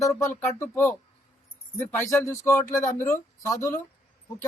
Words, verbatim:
రూపాయలు కట్టు పో. మీరు పైసలు తీసుకోవట్లేదా మీరు సాధువులు?